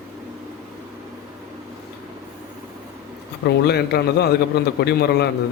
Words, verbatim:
அப்புறம் உள்ளே என்ட்ரானதும் அதுக்கப்புறம் இந்த கொடி மரம்லாம் இருந்தது.